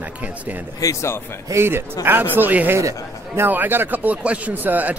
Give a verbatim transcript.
I can't stand it. Hate Saleh. Hate it. Absolutely hate it. Now, I got a couple of questions uh, at